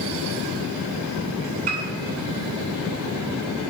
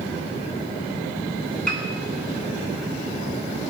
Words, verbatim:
(no speech)